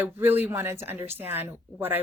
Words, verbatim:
I really wanted to understand what I